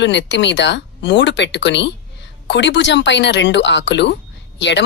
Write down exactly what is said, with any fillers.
నెత్తిమీద మూడు పెట్టుకుని కుడి భుజం పైన రెండు ఆకులు, ఎడమ